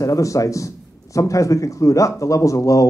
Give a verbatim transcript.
at other sites, sometimes we conclude, oh, the levels are low,